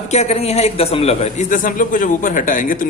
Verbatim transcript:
अब क्या करेंगे, यहाँ एक दशमलव है, इस दशमलव को जब ऊपर हटाएंगे तो